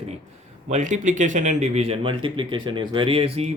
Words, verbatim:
three. Multiplication and division. Multiplication is very easy.